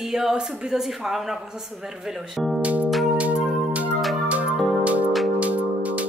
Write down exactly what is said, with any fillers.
Io subito si fa una cosa super veloce.